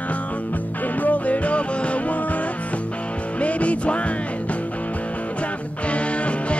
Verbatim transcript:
and roll it over once, maybe twice.